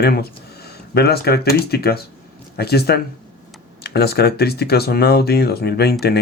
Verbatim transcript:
Queremos ver las características. Aquí están las características. Son Audi dos mil veinte